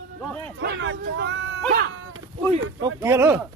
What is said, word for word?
Nó kia nữa.